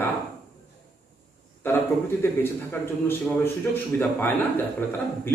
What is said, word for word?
তারা প্রকৃতিতে বেঁচে থাকার জন্য সেভাবে সুযোগ সুবিধা পায় না, যার ফলে তারা